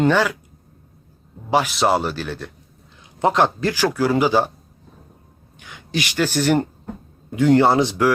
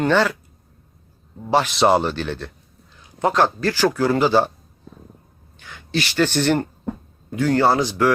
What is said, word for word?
Ler başsağlığı diledi. Fakat birçok yorumda da işte sizin dünyanız böyle